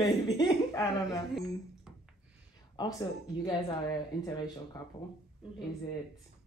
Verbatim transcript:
Maybe. I don't know. Also, you guys are an interracial couple. Mm-hmm. Is it